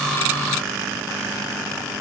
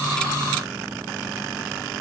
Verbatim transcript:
(no speech)